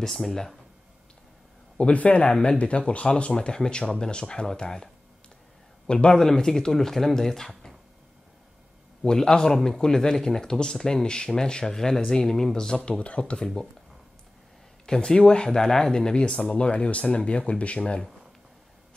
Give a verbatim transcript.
بسم الله، وبالفعل عمال بتاكل خالص وما تحمدش ربنا سبحانه وتعالى. والبعض لما تيجي تقول له الكلام ده يضحك. والأغرب من كل ذلك إنك تبص تلاقي إن الشمال شغالة زي اليمين بالظبط وبتحط في البق. كان في واحد على عهد النبي صلى الله عليه وسلم بياكل بشماله،